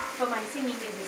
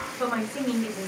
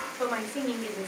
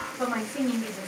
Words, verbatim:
for my singing business.